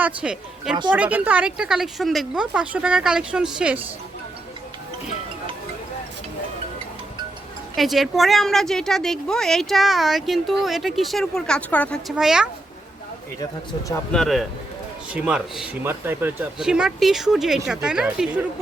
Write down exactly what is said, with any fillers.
আছে। এরপরে কিন্তু আরেকটা কালেকশন দেখবো, পাঁচশো টাকার কালেকশন শেষ। এই যে এরপরে আমরা যেটা দেখবো এইটা কিন্তু এটা কিসের উপর কাজ করা থাকছে ভাইয়া? এটা থাকছে হচ্ছে আপনার শিমার শিমার টাইপের, শিমার টিস্যু যেটা, তাই না? টিস্যুর